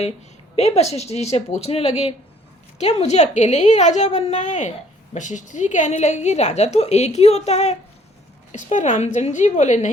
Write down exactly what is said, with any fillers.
वे वशिष्ठ जी से पूछने लगे, क्या मुझे अकेले ही राजा बनना है? वशिष्ठ जी कहने लगे कि राजा तो एक ही होता है। इस पर रामचंद्र जी बोले, नहीं